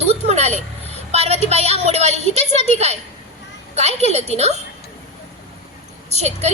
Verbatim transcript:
दूत म्हणाले, पार्वतीबाई आंबोडेवाली हितेच राहती काय? काय केलं तिनं? शेतकरी